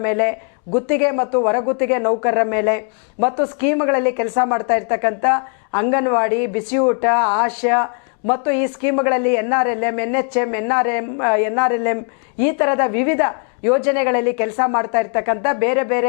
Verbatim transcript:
ಮೇಲೆ, ಗುತ್ತಿಗೆ ಮತ್ತು ಹೊರಗುತ್ತಿಗೆ ನೌಕರರ ಮೇಲೆ ಮತ್ತು ಸ್ಕೀಮ್ಗಳಲ್ಲಿ ಕೆಲಸ ಮಾಡ್ತಾ ಇರ್ತಕ್ಕಂಥ ಅಂಗನವಾಡಿ, ಬಿಸಿಯೂಟ, ಆಶಾ ಮತ್ತು ಈ ಸ್ಕೀಮ್ಗಳಲ್ಲಿ N R L M, N H M, N R M N R L M ಈ ಥರದ ವಿವಿಧ ಯೋಜನೆಗಳಲ್ಲಿ ಕೆಲಸ ಮಾಡ್ತಾ ಇರ್ತಕ್ಕಂಥ ಬೇರೆ ಬೇರೆ